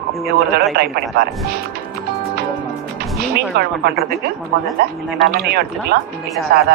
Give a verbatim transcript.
இது ஒரு தடவை ட்ரை பண்ணி பாருங்க. மீன் குழம்பு பண்றதுக்கு முதல்ல நல்லெண்ணெயும் எடுத்துக்கலாம், இல்லை சாதா